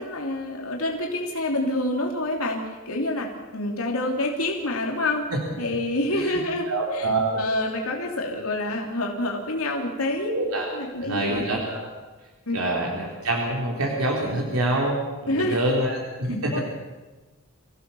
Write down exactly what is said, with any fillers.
Là ở trên cái chuyến xe bình thường đó thôi á bạn, kiểu như là, ừm, trai đơn gái chiếc mà, đúng hông? Thì Đúng rồi. ờ, là có cái sự, gọi là, hợp hợp với nhau một tí, Đúng là nên là cũng hay vui. đó, Ừm. là đàn chăm nó hông khác dấu sự thích nhau, dễ thương mà. Ừm, đúng rồi.